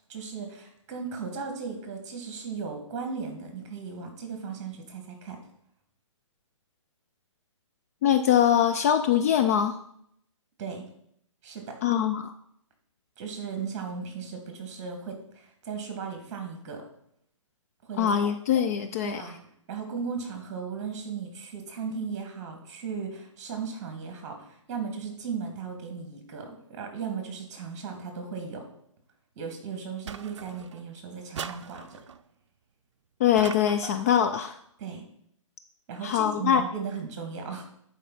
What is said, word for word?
就是跟口罩这个其实是有关联的，你可以往这个方向去猜猜看。那个消毒液吗？对，是的。啊，就是你想我们平时不就是会在书包里放一个，或者在啊，也对，也对。啊，然后公共场合，无论是你去餐厅也好，去商场也好，要么就是进门他会给你一个，要要么就是墙上它都会有，有有时候是立在那边，有时候在墙上挂着。对对，想到了。对，然后这好，几年那变得很重要。